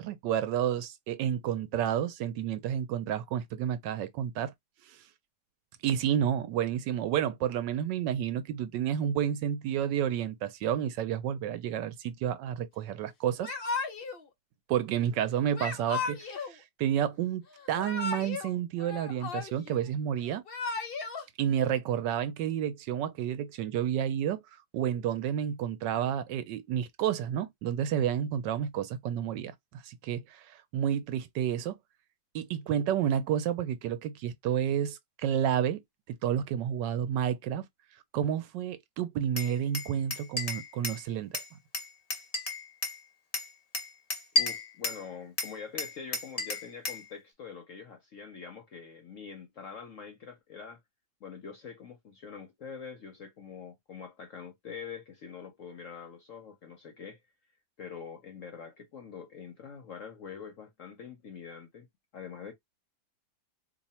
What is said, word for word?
recuerdos eh, encontrados, sentimientos encontrados con esto que me acabas de contar. Y sí, no, buenísimo. Bueno, por lo menos me imagino que tú tenías un buen sentido de orientación y sabías volver a llegar al sitio a, a recoger las cosas, porque en mi caso me pasaba que tenía un tan mal sentido de la orientación que a veces moría y ni recordaba en qué dirección o a qué dirección yo había ido o en dónde me encontraba eh, eh, mis cosas, ¿no? Dónde se habían encontrado mis cosas cuando moría. Así que muy triste eso. Y, y cuéntame una cosa, porque creo que aquí esto es clave de todos los que hemos jugado Minecraft. ¿Cómo fue tu primer encuentro con, con los Slenderman? Uh, bueno, como ya te decía, yo como ya tenía contexto de lo que ellos hacían, digamos que mi entrada al Minecraft era, bueno, yo sé cómo funcionan ustedes, yo sé cómo, cómo atacan ustedes, que si no los puedo mirar a los ojos, que no sé qué, pero en verdad que cuando entras a jugar al juego es bastante intimidante, además de